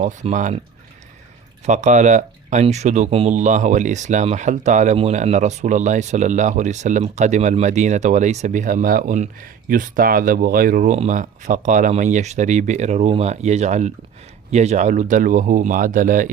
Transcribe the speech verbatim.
عثمان فقال أنشدكم الله والإسلام هل تعلمون أن رسول الله صلى الله عليه وسلم قدم المدينة وليس بها ماء يستعذب غير رؤمة فقال من يشتري بئر روما يجعل يجعل دلوه مع دلائل